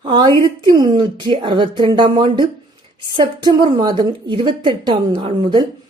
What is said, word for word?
ஆயிரத்தி முன்னூற்றி அறுபத்தி ரெண்டாம் ஆண்டு செப்டம்பர் மாதம் இருபத்தி எட்டாம் நாள் முதல்